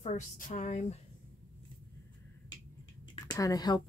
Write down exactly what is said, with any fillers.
first time kind of helping